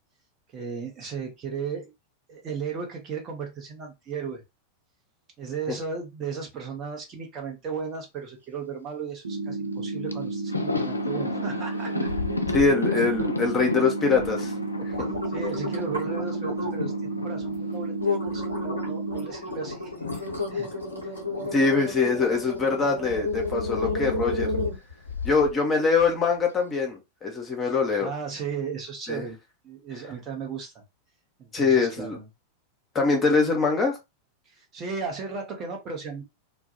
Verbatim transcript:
que se quiere, el héroe que quiere convertirse en antihéroe. Es de esas, de esas personas químicamente buenas, pero se quiere volver malo y eso es casi imposible cuando estás químicamente bueno. Sí, el, el, el rey de los piratas. Sí, él se quiere volver el rey de los piratas, pero tiene un corazón muy noble, entonces no, no, no le sirve así. Sí, sí, eso, eso es verdad, le, le pasó lo que Roger. Yo, yo me leo el manga también, eso sí me lo leo. Ah, sí, eso es chévere, sí. Es, a mí también me gusta. Entonces, sí, eso. Claro. ¿También te lees el manga? Sí, hace rato que no, pero sí,